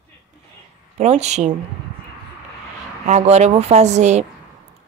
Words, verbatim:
Prontinho. Agora eu vou fazer